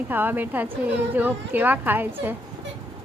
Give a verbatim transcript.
ખાવા બેઠા છે, જો કેવા ખાય છે.